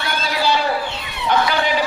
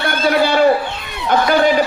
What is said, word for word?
గారు అక్కలరెడ్డి